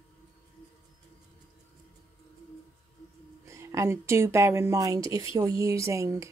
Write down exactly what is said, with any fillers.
And do bear in mind, if you're using